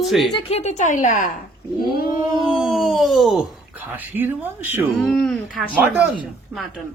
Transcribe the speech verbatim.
নিজে খেতে চাইলা। ও খাসির মাংস, মাটন মাটন